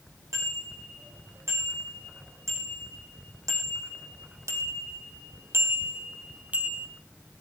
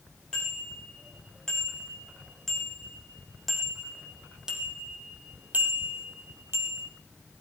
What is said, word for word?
(no speech)